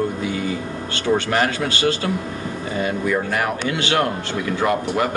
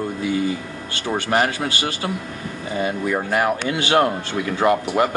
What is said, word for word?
the store's management system, and we are now in zone, so we can drop the weapon.